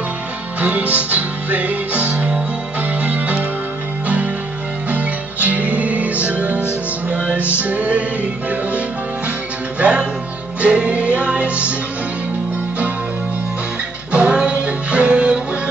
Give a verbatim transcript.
face to face. Jesus is my Savior. To that day I sing.